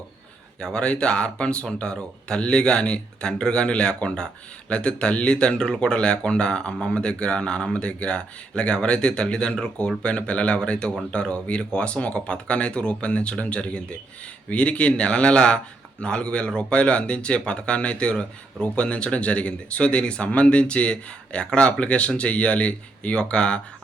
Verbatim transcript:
ఎవరైతే ఆర్ఫన్స్ ఉంటారో, తల్లి కానీ తండ్రి కానీ లేకుండా, లేకపోతే తల్లిదండ్రులు కూడా లేకుండా అమ్మమ్మ దగ్గర నానమ్మ దగ్గర ఇలాగ ఎవరైతే తల్లిదండ్రులు కోల్పోయిన పిల్లలు ఎవరైతే ఉంటారో వీరి కోసం ఒక పథకాన్ని అయితే రూపొందించడం జరిగింది. వీరికి నెల నెల నాలుగు వేల రూపాయలు అందించే పథకాన్ని అయితే రూపొందించడం జరిగింది. సో దీనికి సంబంధించి ఎక్కడ అప్లికేషన్ చెయ్యాలి, ఈ యొక్క